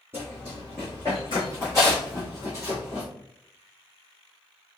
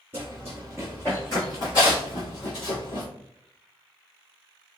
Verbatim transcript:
(no speech)